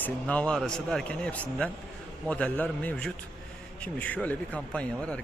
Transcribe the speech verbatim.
Nava arası derken hepsinden modeller mevcut. Şimdi şöyle bir kampanya var arkadaşlar.